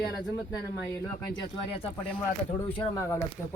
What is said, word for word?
याला जमत नाही ना माये लोकांच्या चोऱ्या चपाट्यामुळे आता थोडं उशिरा मागावं लागतं.